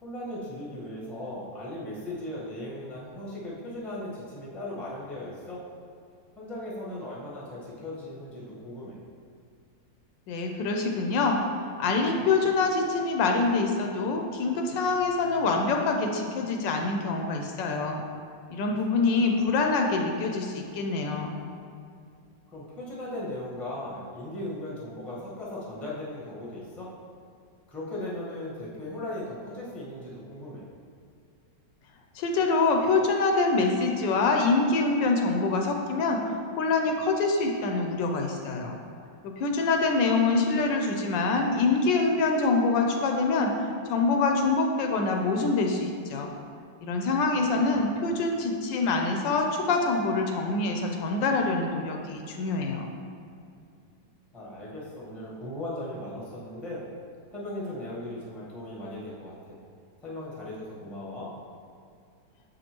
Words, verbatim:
혼란을 줄이기 위해서 알림 메시지의 내용이나 형식을 표준화하는 지침이 따로 마련되어 있어? 현장에서는 얼마나 잘 지켜지는지도 궁금해. 네, 그러시군요. 알림 표준화 시스템이 마련돼 있어도 긴급 상황에서는 완벽하게 지켜지지 않는 경우가 있어요. 이런 부분이 불안하게 느껴질 수 있겠네요. 그럼 표준화된 내용과 임기응변 정보가 섞여서 전달되는 경우도 있어? 그렇게 되면은 대피의 혼란이 더 커질 수 있는지도 궁금해. 실제로 표준화된 메시지와 임기응변 정보가 섞이면 혼란이 커질 수 있다는 우려가 있어요. 또 표준화된 내용은 신뢰를 주지만 임기응변 정보가 추가되면 정보가 중복되거나 모순될 수 있죠. 이런 상황에서는 표준 지침 안에서 추가 정보를 정리해서 전달하려는 노력이 중요해요. 잘 알겠어. 오늘 궁금한 점이 많았었는데 설명해준 내용들이 정말 도움이 많이 될 것 같아. 설명 잘해줘서 고마워.